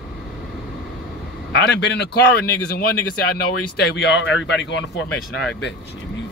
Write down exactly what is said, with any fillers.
I done been in the car with niggas and one nigga said, I know where he stay. We all, everybody going to formation. All right, bet.